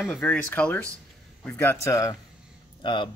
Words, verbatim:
of various colors. We've got uh, uh,